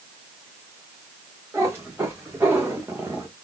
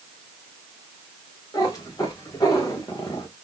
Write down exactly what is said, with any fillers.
(no speech)